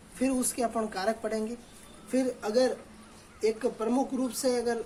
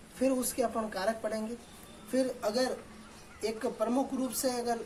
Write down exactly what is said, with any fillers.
फिर उसके अपन कारक पढ़ेंगे। फिर अगर एक प्रमुख रूप से अगर